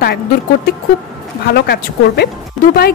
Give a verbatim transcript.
দাগ দূর করতে খুব ভালো কাজ করবে। দুবাই